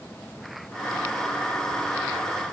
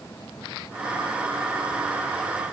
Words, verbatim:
(no speech)